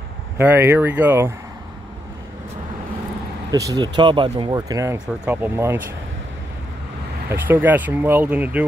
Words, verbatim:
All right, here we go. This is the tub I've been working on for a couple months. I still got some welding to do.